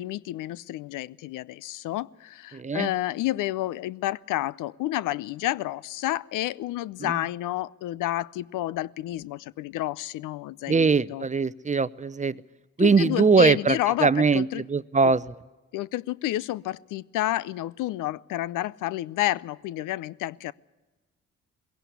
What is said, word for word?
i miti meno stringenti di adesso, Sì. ehm, io avevo imbarcato una valigia grossa e uno Mh. zaino, uhm, da tipo da alpinismo, cioè quelli grossi, no, uno Sì, zainetto. quelli sì, ho presente. Tutti e Quindi due due pieni di roba perché praticamente, due oltretutto cose. e oltretutto io son partita in autunno per andare a far l'inverno, quindi ovviamente anche